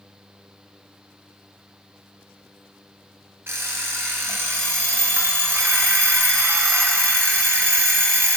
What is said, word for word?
(no speech)